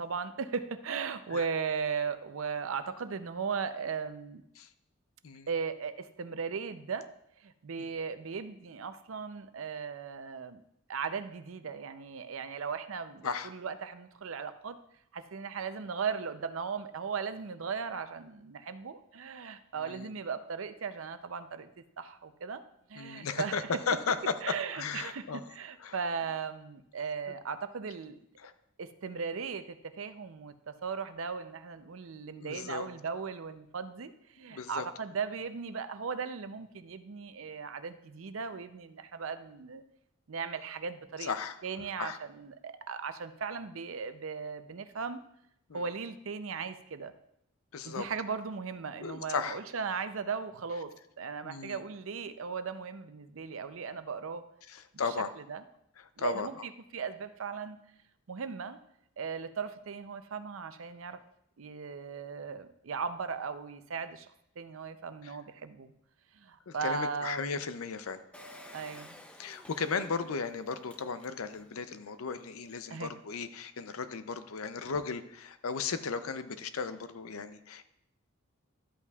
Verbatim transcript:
طبعًا و وأعتقد إن هو آمم إمم. آآ استمرارية ده إمم. بي بيبني أصلًا آآ عادات جديدة، يعني يعني لو إحنا طول صح. الوقت إحنا بندخل العلاقات حاسين إن إحنا لازم نغيّر اللي قدّامنا، هو م هو لازم يتغيّر عشان نحبه، فهو لازم إمم. يبقى بطريقتي عشان أنا طبعًا طريقتي الصح وكده. إمم. ف آه. فآمم آآ أعتقد ال استمرارية التفاهم والتصارُح ده وإن إحنا نقول اللي مضايقنا أول بالضبط. بأول ونفضّي، بالضبط. أعتقد ده بيبني بقى هو ده اللي ممكن يبني آآ عادات جديدة ويبني إن إحنا بقى ن نعمل حاجات بطريقة صح، التاني صح. عشان أ عشان فعلًا ب ب بنفهم هو إمم. ليه التاني عايز كده، ودي حاجة بالضبط. برضه مهمة، إنه ما ما صح. أقولش أنا عايزة ده وخلاص، أنا محتاجة أقول إمم. ليه هو ده مهم بالنسبة لي أو ليه أنا باقراه بالشكل طبعًا، ده، لإن طبعًا ممكن آه. يكون في أسباب فعلًا مهمة آآ للطرف التاني إن هو يفهمها عشان يعرف ي يعبّر أو يساعد الشخص التاني إن هو يفهم إن هو بيحبه. ف كلامِك صح مِيّة في المِيّة فعلًا. أيوه. وكمان برضه يعني برضه طبعًا نرجع لبداية الموضوع إن إيه، لازم برضه أيوه. إيه، إن الراجل برضه يعني الراجل أو الست لو كانت بتشتغل برضه يعني